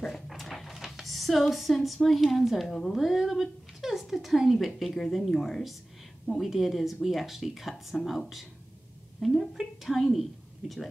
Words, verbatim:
Right. So since my hands are a little bit, just a tiny bit bigger than yours, what we did is we actually cut some out. And they're pretty tiny. Would you like